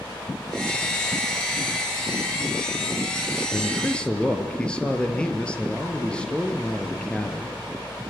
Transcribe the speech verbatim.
When Chris awoke, he saw that Amos had already stolen out of the cabin.